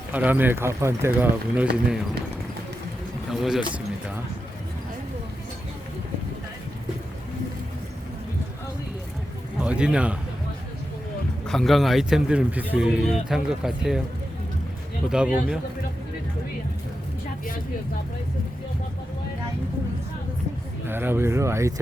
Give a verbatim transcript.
바람에 가판대가 무너지네요. 넘어졌습니다. 어디나 관광 아이템들은 비슷한 것 같아요. 보다 보면 나라별로 아이템